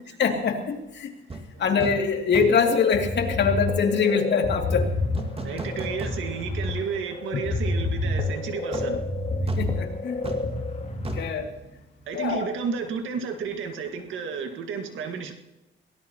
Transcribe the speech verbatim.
And uh, eight runs will another century will after. ninety-two years, he can live eight more years, he will be the century person. Okay. I think he become the two times or three times. I think uh, two times prime minister.